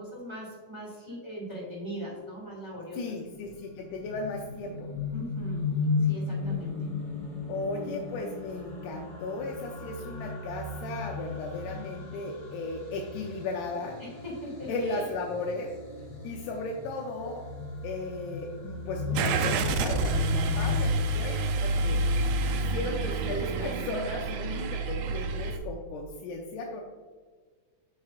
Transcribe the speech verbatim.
cosas más, más entretenidas, ¿no? Más laboriosas. Sí, sí, sí, que te llevan más tiempo. Ujú, sí, exactamente. Oye, pues me encantó, esa sí es una casa verdaderamente eh, equilibrada en las labores y sobre todo, eh, pues quiero que ustedes personas con conciencia, con